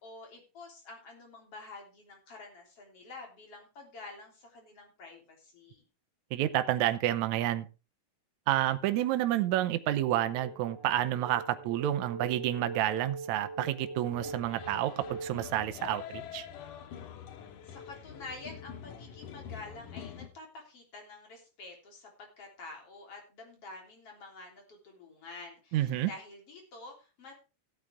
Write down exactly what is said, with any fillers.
o i-pause ang anumang bahagi ng karanasan nila bilang paggalang sa kanilang privacy. Sige, tatandaan ko yung mga yan. Ah, puwede mo naman bang ipaliwanag kung paano makakatulong ang pagiging magalang sa pakikitungo sa mga tao kapag sumasali sa outreach? Sa katunayan, ang pagiging magalang ay nagpapakita ng respeto sa pagkatao at damdamin ng mga natutulungan. Mhm. Dahil dito,